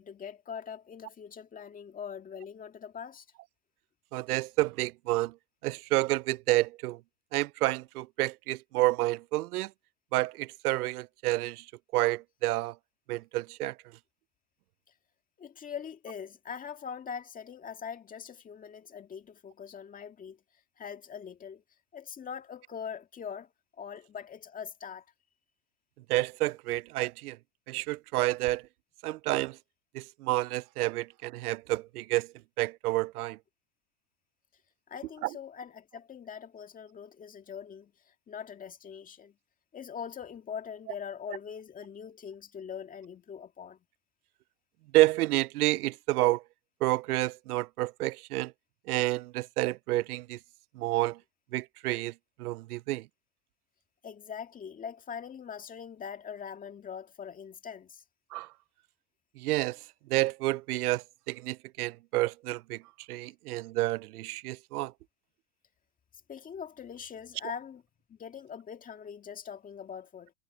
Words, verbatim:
To get caught up in the future planning or dwelling onto the past? Oh, that's a big one. I struggle with that too. I'm trying to practice more mindfulness, but it's a real challenge to quiet the mental chatter. It really is. I have found that setting aside just a few minutes a day to focus on my breath helps a little. It's not a cure, cure all, but it's a start. That's a great idea. I should try that. Sometimes the smallest habit can have the biggest impact over time. I think so, and accepting that a personal growth is a journey, not a destination, is also important. There are always a new things to learn and improve upon. Definitely, it's about progress, not perfection, and celebrating the small victories along the way. Exactly, like finally mastering that a ramen broth, for instance. Yes, that would be a significant personal victory and a delicious one. Speaking of delicious, I'm getting a bit hungry just talking about food.